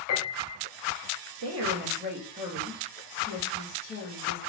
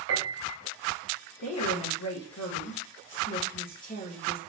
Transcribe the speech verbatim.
They're in a great hurry, Smoky's cherries.